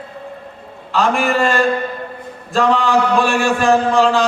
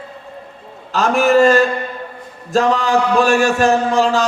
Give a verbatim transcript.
আমিরে জামাত বলে গেছেন মাওলানা